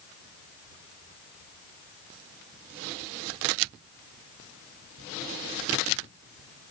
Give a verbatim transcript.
(no speech)